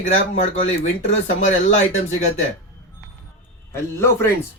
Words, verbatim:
Grab ಮಾಡ್ಕೊಳ್ಳಿ, winter summer ಎಲ್ಲ item ಸಿಗತ್ತೆ. Hello friends,